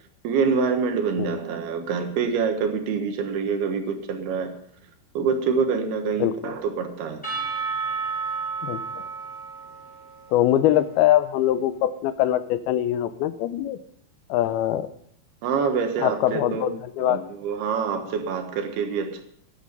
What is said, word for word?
क्योंकि एनवायरनमेंट बन हम्म, जाता है। और घर पे क्या है, कभी टीवी चल रही है, कभी कुछ चल रहा है, तो बच्चों का कहीं ना कहीं बिल्कुल। फर्क तो पड़ता है। बिल्कुल। तो मुझे लगता है अब हम लोगों को अपना कन्वर्सेशन यहीं रोकना चाहिए। अ, हाँ, वैसे आपका आपने बहुत तो बहुत धन्यवाद। अब हाँ, आपसे बात करके भी अच्छा